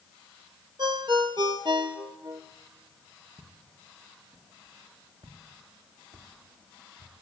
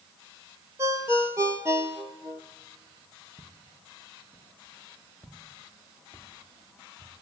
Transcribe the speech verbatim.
(no speech)